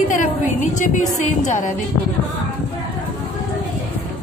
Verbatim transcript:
तरफ भी नीचे भी सेम जा रहा है देखो।